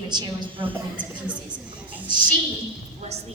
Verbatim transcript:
The chair was broken into pieces, and she was the